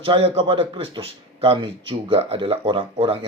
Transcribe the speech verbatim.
percaya kepada Kristus, kami juga adalah orang-orang yang